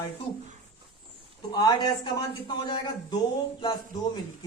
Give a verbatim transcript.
Are to. तो are dash का मान कितना हो जाएगा, दो प्लस दो मिलके